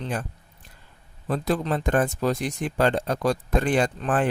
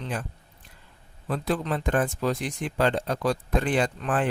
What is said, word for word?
Untuk mentransposisi pada akot triad mayor